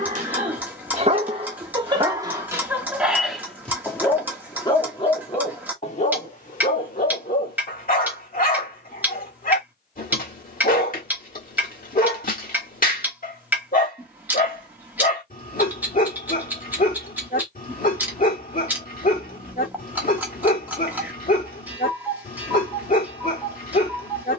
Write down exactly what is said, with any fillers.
(no speech)